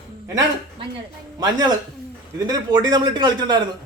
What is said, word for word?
എന്നാണ് മഞ്ഞള്. ഇതിന്റെ ഒരു പൊടി നമ്മളിട്ട് കളിച്ചിട്ടുണ്ടായിരുന്നു.